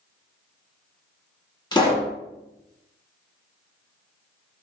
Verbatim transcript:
(no speech)